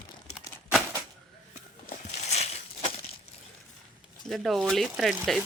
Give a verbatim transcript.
ഇത് ഡോളി ത്രെഡ്.